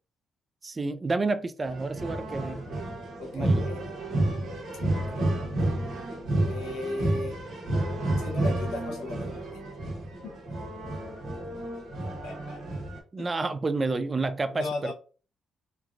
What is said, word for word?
Sí, dame una pista, ahora sí voy a requerir Ok. una ayuda. Eh, ¿Tiene mexicanos en el nombre? No, pues me doy una capa No, super. no.